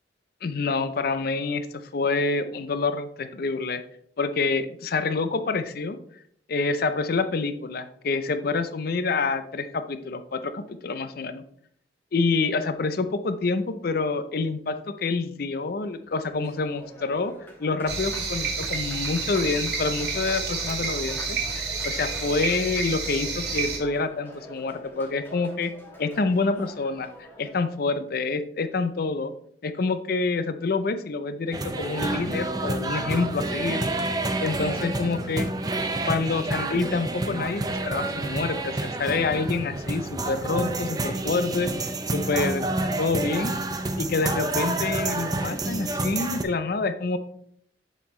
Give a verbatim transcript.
No, para mí esto fue un dolor terrible, porque, o sea, Rengoku apareció, eh, se apareció en la película, que se puede resumir a tres capítulos, cuatro capítulos más o menos. Y, o sea, apareció poco tiempo, pero el impacto que él dio, o sea, cómo se mostró, lo rápido que conectó con mucha audiencia, con muchas de las personas de la audiencia, o sea, fue lo que hizo que doliera tanto su muerte, porque es como que es tan buena persona, es tan fuerte, es, es tan todo, es como que, o sea, tú lo ves y lo ves directo como un líder o un ejemplo a seguir, entonces como que cuando, o sea, y tampoco nadie se esperaba su muerte, o sea, sale alguien así, súper roto, súper fuerte, súper todo bien, y que de repente lo matan así de la nada, es como